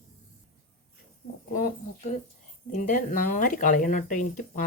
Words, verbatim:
നമുക്ക് ഇതിൻ്റെ നാര് കളയണം കേട്ടോ. എനിക്ക്